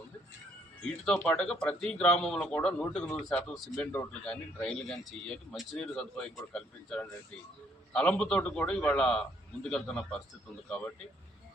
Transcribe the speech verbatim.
వీటితో పాటుగా ప్రతి గ్రామంలో కూడా నూటికి నూరు శాతం సిమెంట్ రోడ్లు కానీ డ్రైన్లు కానీ చేయాలి, మంచినీరు సదుపాయం కూడా కల్పించాలనేది తలంపుతోటి కూడా ఇవాళ ముందుకెళ్తున్న పరిస్థితి ఉంది. కాబట్టి